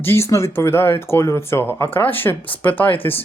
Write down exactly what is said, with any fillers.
дійсно відповідають кольору цього. А краще спитайтесь